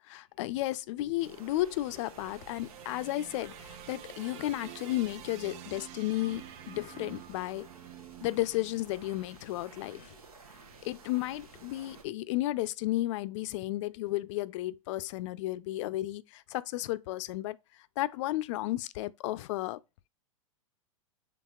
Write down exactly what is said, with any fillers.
Uh, yes, we do choose our path, and as I said, that you can actually make your je- destiny different by the decisions that you make throughout life. It might be in your destiny, might be saying that you will be a great person or you'll be a very successful person, but that one wrong step of uh,